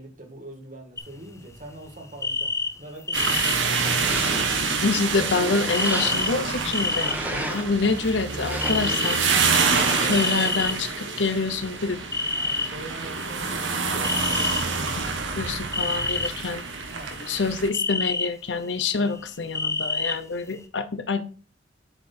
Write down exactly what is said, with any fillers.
de bu özgüvenle söyleyince sen de olsan paylaşacağım. Merak etme. İkinci defaların en başında Türkçe'de bu ne cüret arkadaşlar. Köylerden çıkıp geliyorsun bir de diyorsun falan gelirken sözde istemeye gelirken ne işi var o kızın yanında yani böyle bir